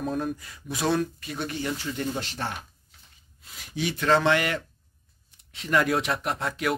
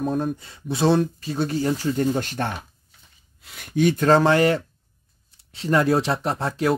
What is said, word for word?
먹는 무서운 비극이 연출된 것이다. 이 드라마의 시나리오 작가 박계옥